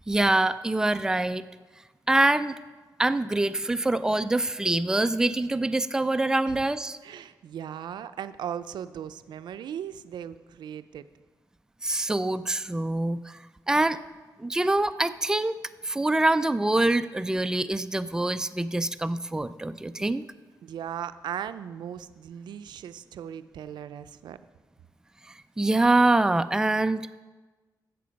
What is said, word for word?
Yeah, you are right. And I'm grateful for all the flavors waiting to be discovered around us. Yeah, and also those memories they'll create it. So true. And you know, I think food around the world really is the world's biggest comfort, don't you think? Yeah, and most delicious storyteller as well. Yeah, and